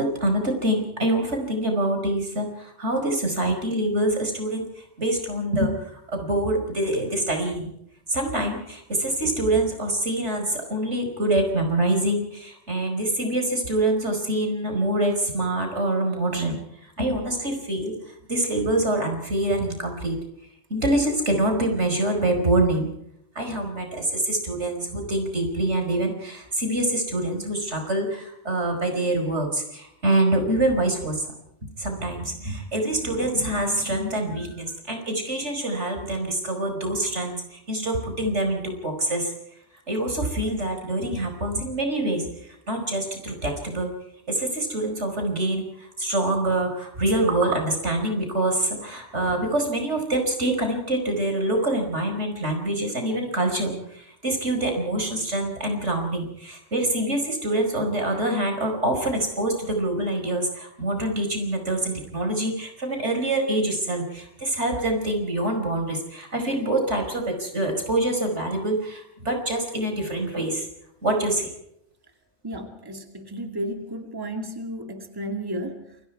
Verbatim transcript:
Another thing I often think about is uh, how this society labels a student based on the uh, board they, they study in. Sometimes S S C students are seen as only good at memorizing, and the C B S E students are seen more as smart or modern. I honestly feel these labels are unfair and incomplete. Intelligence cannot be measured by board name. I have met S S C students who think deeply and even C B S E students who struggle uh, by their works, and even vice versa. Sometimes every student has strength and weakness, and education should help them discover those strengths instead of putting them into boxes. I also feel that learning happens in many ways, not just through textbook. S S C students often gain stronger real world understanding because uh, because many of them stay connected to their local environment, languages, and even culture. This gives them emotional strength and grounding, where C B S E students, on the other hand, are often exposed to the global ideas, modern teaching methods, and technology from an earlier age itself. This helps them think beyond boundaries. I feel both types of ex- uh, exposures are valuable, but just in a different ways. What do you say? Yeah, it's actually very good points you explain here.